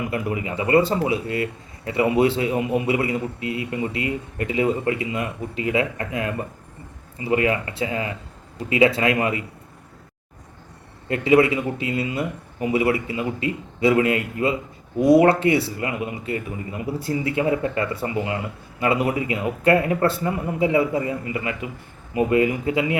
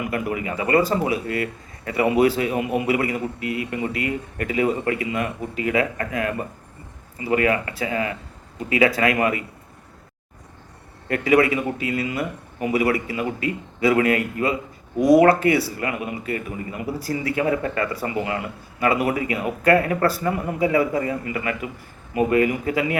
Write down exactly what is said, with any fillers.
കണ്ടു പഠിക്കുക. അതേപോലെ ഒരു സംഭവങ്ങൾ എത്ര ഒമ്പത് വയസ്സ് ഒമ്പതിൽ പഠിക്കുന്ന കുട്ടി പെൺകുട്ടി എട്ടിൽ പഠിക്കുന്ന കുട്ടിയുടെ എന്താ പറയുക അച്ഛൻ കുട്ടിയുടെ അച്ഛനായി മാറി. എട്ടിൽ പഠിക്കുന്ന കുട്ടിയിൽ നിന്ന് ഒമ്പതിൽ പഠിക്കുന്ന കുട്ടി ഗർഭിണിയായി. ഇവ ഊള കേസുകളാണ് ഇപ്പോൾ നമ്മൾ കേട്ടുകൊണ്ടിരിക്കുന്നത്. നമുക്കൊന്ന് ചിന്തിക്കാൻ വരെ പറ്റാത്ത സംഭവങ്ങളാണ് നടന്നുകൊണ്ടിരിക്കുന്നത്. ഒക്കെ അതിൻ്റെ പ്രശ്നം നമുക്ക് എല്ലാവർക്കും അറിയാം. ഇൻ്റർനെറ്റും മൊബൈലും ഒക്കെ തന്നെയാണ്.